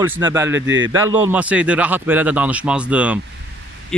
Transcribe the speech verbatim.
polisinə bəllidir. Bəlli olmasaydı rahat belə də danışmazdım.